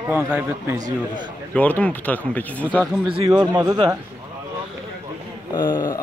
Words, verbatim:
Puan kaybetmeyiz, iyi olur. Yordu mu bu takım peki sizi? Bu takım bizi yormadı da. E